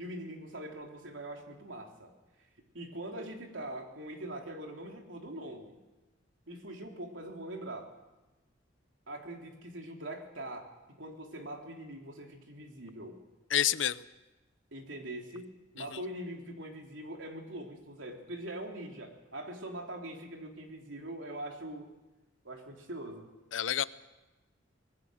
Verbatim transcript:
E o inimigo não sabe para onde você vai, eu acho muito massa. E quando a gente tá com um item lá, que agora eu não me recordo o nome, me fugiu um pouco, mas eu vou lembrar. Acredito que seja o Draktar, e quando você mata o inimigo, você fica invisível. É esse mesmo. Entendesse? Matou uhum. o inimigo, ficou invisível, é muito louco isso, Zé. Porque ele já é um ninja. A pessoa mata alguém e fica meio que invisível, eu acho, eu acho muito estiloso. É legal.